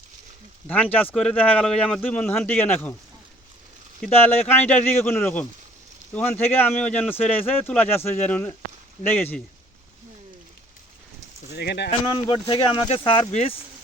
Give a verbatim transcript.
ধান চাষ করে দেখা গেল যে আমার দুই মন ধান টিকে নাখো কিন্তু তাহলে কাঁড়িটা টিকে কোনো রকম ওখান থেকে আমি ওই জন্য সরে এসে তুলা চাষের জন্য লেগেছি। এখানে বোর্ড থেকে আমাকে সার বীজ